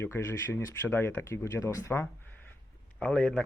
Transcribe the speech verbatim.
Okej, że się nie sprzedaje takiego dziadostwa, ale jednak